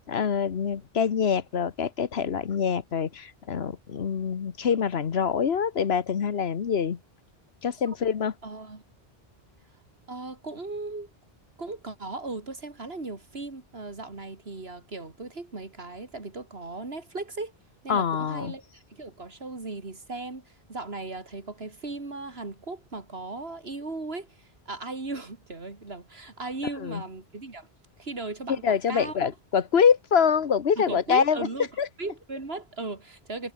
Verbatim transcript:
ờ, ca nhạc rồi các cái thể loại nhạc rồi. Ờ, ừm, khi mà rảnh rỗi á thì bà thường hay làm cái gì, có xem phim không? Ờ, ờ, cũng cũng có, ừ, tôi xem khá là nhiều phim. Ờ, dạo này thì, ờ, kiểu, tôi thích mấy cái tại vì tôi có Netflix ấy, nên là cũng hay Ờ. lên đấy, kiểu, có show gì thì xem. Dạo này, ờ, thấy có cái phim, ơ, Hàn Quốc mà có i u ấy, à, i u, trời ơi, lầm, i u Ừ. mà cái gì nhỉ? Khi đời cho Khi bạn đời quả cho bạn cam quả á. quả quýt, phải hông? Quả quýt À, hay quả quả quýt, cam? ờ, đúng rồi, quả quýt, quên mất. Ừ, trời ơi, cái